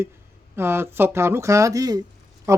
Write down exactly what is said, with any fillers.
สอบถามลูกค้าที่เอา